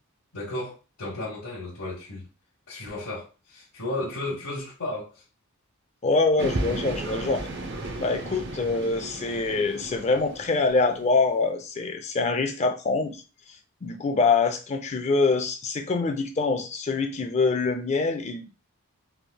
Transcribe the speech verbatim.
D'accord? Tu es en plein montagne dans toilette humide. Qu'est-ce que tu vas faire? Tu vois, tu vois, tu vois de ce que je parle? Ouais, ouais, je vois le genre, je vois le genre. Bah écoute, euh, c'est c'est vraiment très aléatoire, euh, c'est c'est un risque à prendre. Du coup, bah quand tu veux, c'est comme le dicton, celui qui veut le miel, il